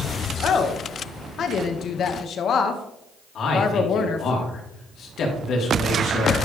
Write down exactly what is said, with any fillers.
Oh, I didn't do that to show off. I Barbara think Warner. You are. Step this way, sir.